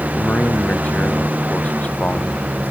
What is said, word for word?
Marine material, of course, was falling.